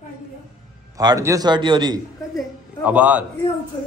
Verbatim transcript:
फाट दियो साडी होरी आबाद